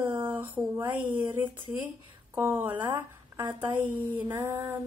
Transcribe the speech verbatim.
Khuwailid qala ataina